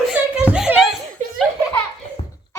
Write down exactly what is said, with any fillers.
Szaka, żyje! Żyje!